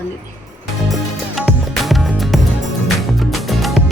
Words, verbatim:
ఉంది.